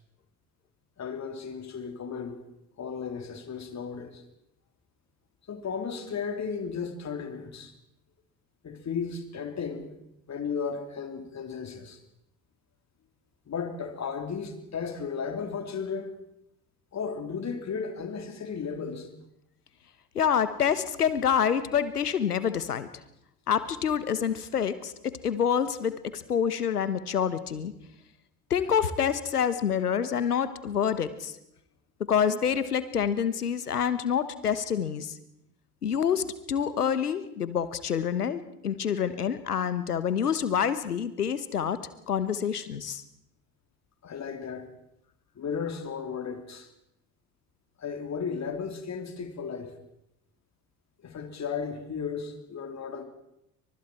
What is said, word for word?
Everyone seems to recommend online assessments nowadays. So promise clarity in just thirty minutes. It feels tempting when you are an anxious. But are these tests reliable for children? Or do they create unnecessary labels? Yeah, tests can guide, but they should never decide. Aptitude isn't fixed, it evolves with exposure and maturity. Think of tests as mirrors and not verdicts, because they reflect tendencies and not destinies. Used too early, they box children in, in children in, and uh, when used wisely, they start conversations. I like that. Mirrors, not verdicts. I worry labels can stick for life. If a child hears you are not a